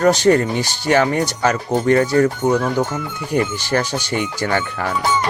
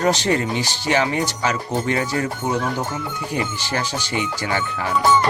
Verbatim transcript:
রসের মিষ্টি আমেজ আর কবিরাজের পুরনো দোকান থেকে ভেসে আসা সেই চেনা ঘ্রাণ।